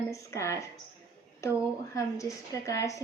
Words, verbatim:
नमस्कार। तो हम जिस प्रकार से